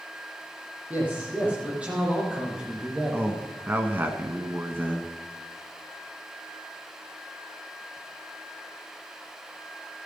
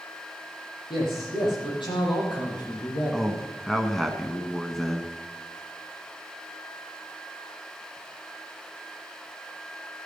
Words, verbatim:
Yes, yes, but child homecoming can do that. Oh, how happy we were then.